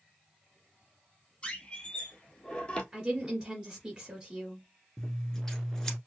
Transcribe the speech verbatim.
I didn't intend to speak so to you.